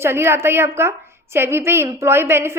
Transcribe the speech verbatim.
चल ही रहा था ये आपका सेबी पे एम्प्लॉय बेनिफिट